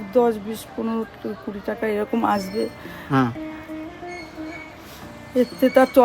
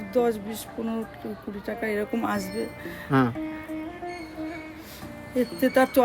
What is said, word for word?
দশ বিশ পনেরো কুড়ি টাকা এরকম আসবে। হ্যাঁ, এতে তার